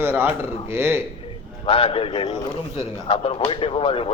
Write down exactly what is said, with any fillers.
வேற ஆர்டர் இருக்கு. ஒரு நிமிஷம் இருங்க. அப்புறம் போயிட்டு எப்போ